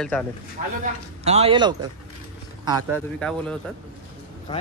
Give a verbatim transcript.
चालेल. हा ये लवकर. हा आता तुम्ही काय बोलत होतात?